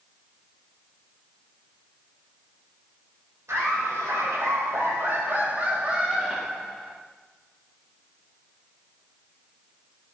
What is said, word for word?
(no speech)